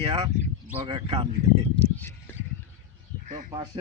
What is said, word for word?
বগা কান্দে তো পাশে